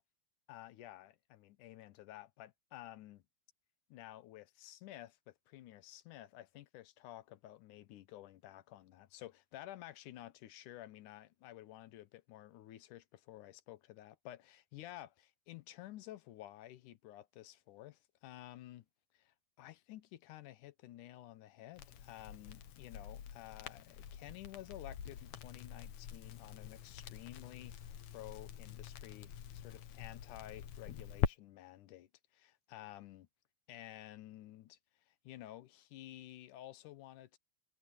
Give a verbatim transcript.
Uh, yeah, I mean, amen to that. But um, now with Smith, with Premier Smith, I think there's talk about maybe going back on that. So that I'm actually not too sure. I mean, I, I would want to do a bit more research before I spoke to that. But yeah, in terms of why he brought this forth, um, I think you kind of hit the nail on the head. Um, you know, uh, Kenney was elected in twenty nineteen on an extremely pro-industry, sort of anti-regulation mandate. Um, and, you know, he also wanted